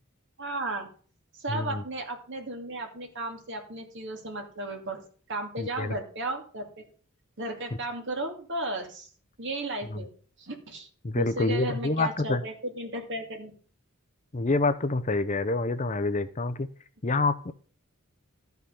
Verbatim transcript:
हाँ, सब हम्म। अपने अपने धुन में, अपने काम से, अपने चीजों से मतलब है बस। काम पे जाओ, घर पे आओ, घर पे घर का काम करो, बस यही लाइफ है। बिल्कुल। दूसरे बिल्कुल, के ये घर में ये क्या बात तो चल रहा है कुछ इंटरफेयर करने। ये बात तो तुम सही कह रहे हो, ये तो मैं भी देखता हूँ कि यहाँ